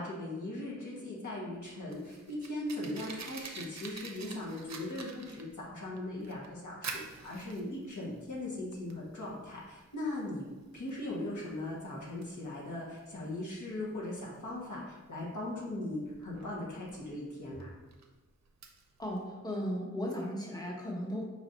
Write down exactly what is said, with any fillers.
这个一日之计在于晨，一天怎么样开始，其实影响的绝对不止早上的那一两个小时，而是你一整天的心情和状态。那你平时有没有什么早晨起来的小仪式或者小方法来帮助你很棒的开启这一天啊？哦，嗯，我早上起来可能都